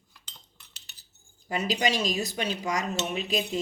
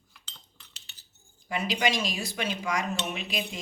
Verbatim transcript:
கண்டிப்பாக நீங்கள் யூஸ் பண்ணி பாருங்கள், உங்களுக்கே தெரியும்.